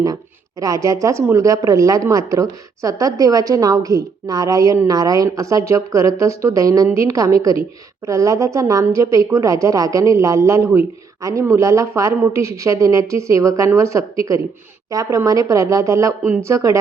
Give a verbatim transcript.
राजाचाच मुलगा प्रल्हाद मात्र सतत देवाचे नाव घेई, नारायण नारायण असा जप करतच तो दैनंदिन कामे करी. प्रल्हादाचा नामजप ऐकून राजा रागाने लाल लाल होई आणि मुलाला फार मोठी शिक्षा देण्याची सेवकांवर सक्ती करी. त्याप्रमाणे प्रल्हादाला उंच कड्या